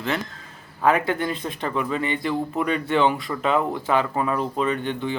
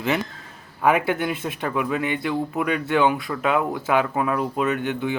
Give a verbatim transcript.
করবেন আরেকটা জিনিস চেষ্টা করবেন, এই যে উপরের যে অংশটা চার কোণার উপরের যে দুই